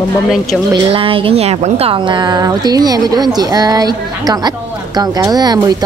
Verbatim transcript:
Bông Bông đang chuẩn bị like cả nhà, vẫn còn à, hủ tiếu nha cô chú anh chị ơi, còn ít, còn cỡ mười tô.